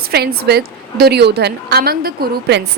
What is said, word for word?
friends with Duryodhan among the Kuru princes.